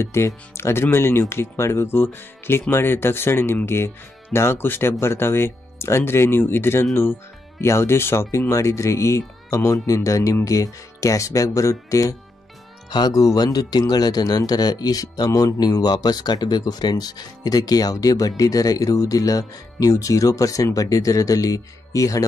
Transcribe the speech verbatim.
ಮತ್ತೆ ಅದ್ರ ಮೇಲೆ ನೀವು ಕ್ಲಿಕ್ ಮಾಡಬೇಕು. ಕ್ಲಿಕ್ ಮಾಡಿದ ತಕ್ಷಣ ನಿಮಗೆ ನಾಲ್ಕು ಸ್ಟೆಪ್ ಬರ್ತವೆ. ಅಂದರೆ ನೀವು ಇದರನ್ನು ಯಾವುದೇ ಶಾಪಿಂಗ್ ಮಾಡಿದರೆ ಈ ಅಮೌಂಟ್ನಿಂದ ನಿಮಗೆ ಕ್ಯಾಶ್ ಬ್ಯಾಕ್ ಬರುತ್ತೆ. ಹಾಗೂ ಒಂದು ತಿಂಗಳದ ನಂತರ ಈ ಅಮೌಂಟ್ ನೀವು ವಾಪಸ್ ಕಟ್ಟಬೇಕು ಫ್ರೆಂಡ್ಸ್. ಇದಕ್ಕೆ ಯಾವುದೇ ಬಡ್ಡಿ ದರ ಇರುವುದಿಲ್ಲ. ನೀವು ಜೀರೋ ಪರ್ಸೆಂಟ್ ಬಡ್ಡಿ ದರದಲ್ಲಿ ಈ ಹಣ